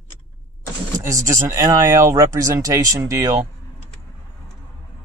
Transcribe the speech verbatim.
This is just an N I L representation deal.